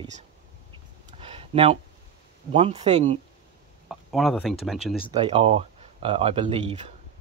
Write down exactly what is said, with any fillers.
Now, one thing, one other thing to mention is that they are, uh, I believe,